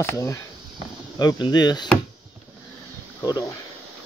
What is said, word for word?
So open this. Hold on.